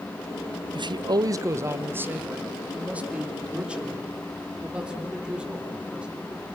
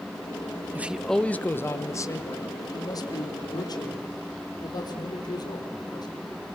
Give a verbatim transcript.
If he always goes on in the same way, he must be glitching.